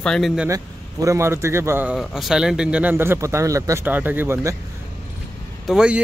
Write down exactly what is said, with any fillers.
Fine engine है पूरे मारुति के, साइलेंट इंजन है, अंदर से पता नहीं लगता स्टार्ट है कि बंद है। तो वही